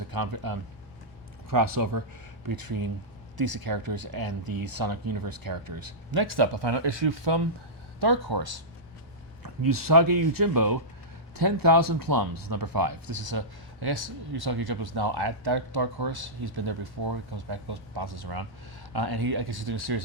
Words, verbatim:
a um, crossover between D C characters and the Sonic Universe characters. Next up, a final issue from Dark Horse. Usagi Yojimbo, ten thousand Plums, number five. This is a, I guess Usagi Yojimbo is now at Dark, Dark Horse. He's been there before. He comes back, goes, bounces around. Uh, and he, I guess he's doing a series